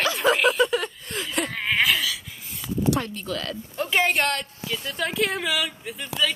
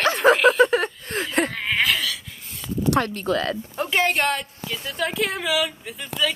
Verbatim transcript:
I'd be glad. Okay, guys, get this on camera. This is the